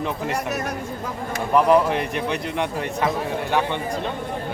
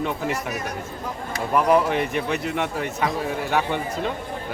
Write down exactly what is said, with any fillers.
ওখানে স্থাপিত হয়েছে। বাবা ওই যে বৈদ্যনাথ ওই রাখল ছিল